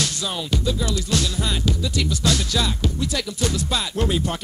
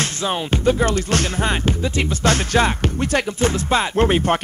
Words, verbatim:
zone. The girlie's looking hot. The teeth start to jock. We take them to the spot where we park